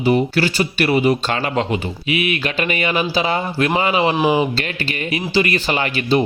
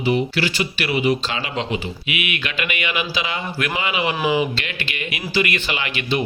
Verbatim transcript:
ಕಿರುಚುತ್ತಿರುವುದು ಕಾಣಬಹುದು. ಈ ಘಟನೆಯ ನಂತರ ವಿಮಾನವನ್ನು ಗೇಟ್ಗೆ ಹಿಂತಿರುಗಿಸಲಾಗಿದ್ದು